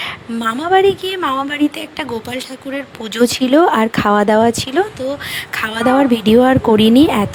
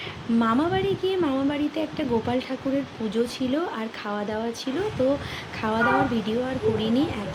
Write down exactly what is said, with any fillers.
মামা বাড়ি গিয়ে মামা বাড়িতে একটা গোপাল ঠাকুরের পুজো ছিল আর খাওয়া দাওয়া ছিল, তো খাওয়া দাওয়ার ভিডিও আর করিনি। এত